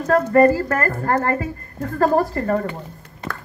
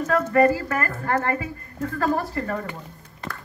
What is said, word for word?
The very best, and I think this is the most chilled out award.